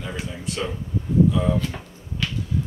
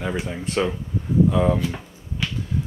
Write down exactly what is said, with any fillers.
everything. So um,